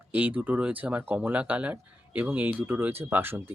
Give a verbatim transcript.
এই দুটো রয়েছে আমার কমলা কালার এবং এই দুটো রয়েছে বাসন্তী।